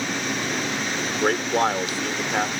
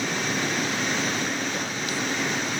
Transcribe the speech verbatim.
Great fly, let's see if we can